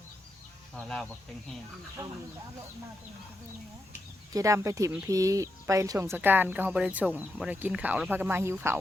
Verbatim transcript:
พอเล่าบอกเต็งแห้งเจดำไปถิ่มพีไปส่งสการก็เขาบริส่งบริกินเขาแล้วพากันมาหิวเขา